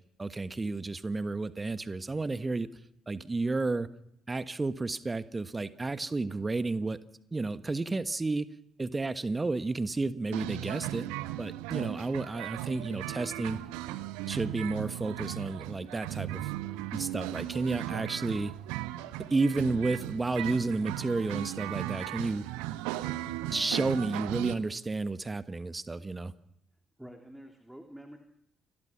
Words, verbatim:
Okay, can you just remember what the answer is? I want to hear you, like your actual perspective, like actually grading what, you know, because you can't see if they actually know it. You can see if maybe they guessed it, but you know, I would, I I think you know, testing should be more focused on like that type of stuff. Like, can you actually, even with while using the material and stuff like that, can you show me you really understand what's happening and stuff? You know? Right, and there's rote memory.